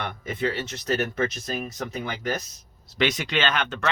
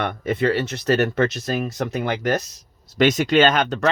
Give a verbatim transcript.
Uh, if you're interested in purchasing something like this, so basically I have the